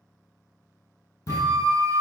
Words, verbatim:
(no speech)